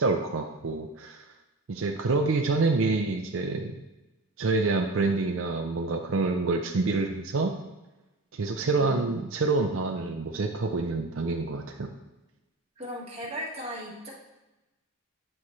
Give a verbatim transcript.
찾아올 것 같고, 이제 그러기 전에 미리 이제 저에 대한 브랜딩이나 뭔가 그런 걸 준비를 해서 계속 새로운, 새로운 방안을 모색하고 있는 단계인 것 같아요. 그럼 개발자 입장